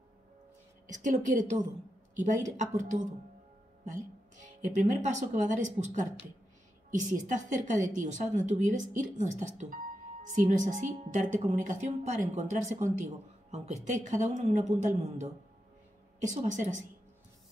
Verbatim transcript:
Es que lo quiere todo y va a ir a por todo, ¿vale? El primer paso que va a dar es buscarte. Y si estás cerca de ti o sabes dónde tú vives, ir donde estás tú. Si no es así, darte comunicación para encontrarse contigo, aunque estéis cada uno en una punta del mundo. Eso va a ser así.